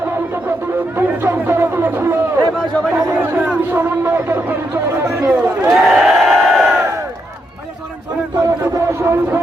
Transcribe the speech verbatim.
সমন্বয়কের পরিচয়